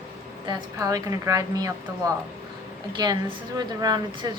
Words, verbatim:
that's probably going to drive me up the wall. Again, this is where the rounded scissors